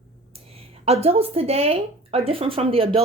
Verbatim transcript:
Adults today are different from the adults